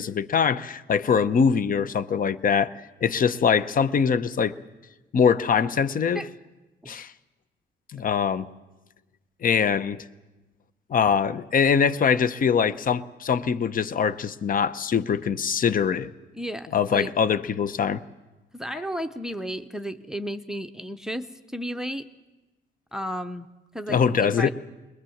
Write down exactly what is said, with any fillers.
specific time, like for a movie or something like that. It's just like some things are just like more time sensitive. Um, and, uh, and, and that's why I just feel like some, some people just are just not super considerate yeah, of like, like other people's time. Cause I don't like to be late cause it, it makes me anxious to be late. Um, cause like, oh, does it? I,